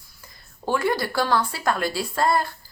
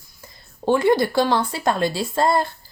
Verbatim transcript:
Au lieu de commencer par le dessert,